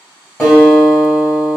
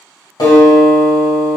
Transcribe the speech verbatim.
(no speech)